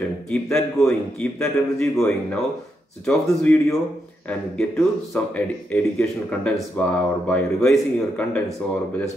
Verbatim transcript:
Keep that going, keep that energy going. Now switch off this video and get to some ed educational contents by, or by revising your contents, or just